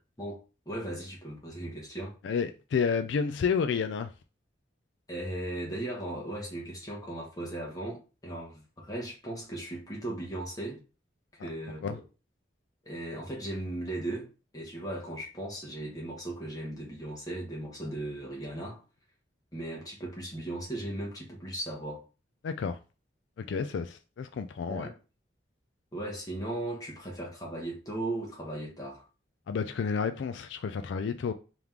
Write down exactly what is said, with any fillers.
Bon, ouais, vas-y, tu peux me poser une question. Allez, t'es euh, Beyoncé ou Rihanna? Et d'ailleurs, en- ouais, c'est une question qu'on m'a posée avant. Et en vrai, je pense que je suis plutôt Beyoncé Ah, que. pourquoi? Et en fait, j'aime les deux. Et tu vois, quand je pense, j'ai des morceaux que j'aime de Beyoncé, des morceaux de Rihanna. Mais un petit peu plus Beyoncé, j'aime un petit peu plus sa voix. D'accord. Ok, ça, ça se comprend, ouais. Ouais, sinon, tu préfères travailler tôt ou travailler tard? Ah bah tu connais la réponse, je préfère travailler tôt.